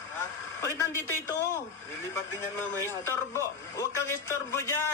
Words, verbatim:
Ha? Bakit nandito ito? Lilipat din yan mamaya. Istorbo. Huwag kang istorbo dyan.